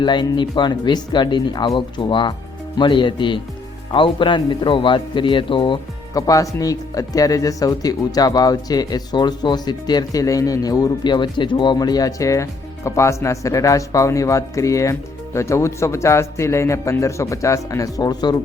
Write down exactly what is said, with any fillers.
લાઇનની પણ વીસ ગાડીની આવક જોવા મળી હતી। આ ઉપરાંત મિત્રો વાત કરીએ તો કપાસની અત્યારે જે સૌથી ઊંચા ભાવ છે એ સોળસો સિત્તેરથી લઈને નેવું રૂપિયા વચ્ચે જોવા મળ્યા છે। કપાસના સરેરાશ ભાવની વાત કરીએ તો ચૌદસો પચાસથી લઈને પંદરસો પચાસ અને સોળસો રૂપિયા